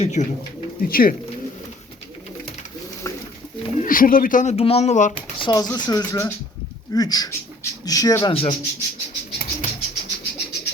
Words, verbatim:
çekiyorduk. İki. Şurada bir tane dumanlı var. Sazlı sözlü. Üç. Dişiye benzer.